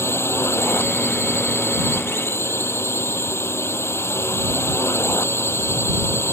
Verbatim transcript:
(no speech)